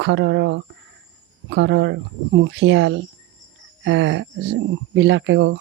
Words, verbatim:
ঘৰৰ ঘৰৰ মুখিয়াল বিলাকেও